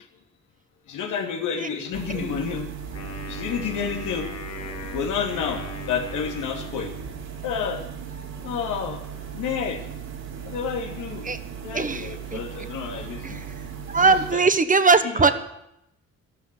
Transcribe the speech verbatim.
She don't carry me go anywhere. She don't give me money. Oh. She didn't give me anything. Oh. But not now that everything now spoiled. Uh, oh, Ned, whatever you do. Yeah, I don't know, like this. Oh, please, she gave us con-